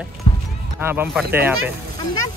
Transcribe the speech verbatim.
हाँ बम पड़ते हैं यहाँ पे।